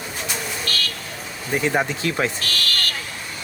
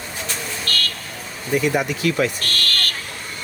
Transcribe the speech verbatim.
দেখি দাদি কি পাইছে।